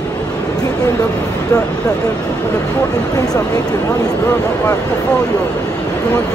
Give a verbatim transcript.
Keeping the, the, the, the important things are making money is building up my portfolio. Doing